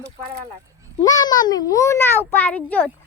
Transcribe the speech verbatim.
ઉપાડવા લાગે ના મમ્મી હું ના ઉપાડી જો